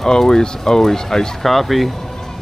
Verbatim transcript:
Always, always iced coffee.